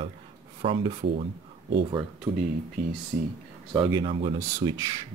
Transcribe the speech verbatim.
from the phone over to the P C. So again, I'm going to switch